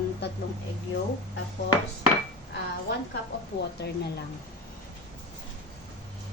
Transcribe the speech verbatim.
tatlong egg yolk, tapos uh, one cup of water na lang.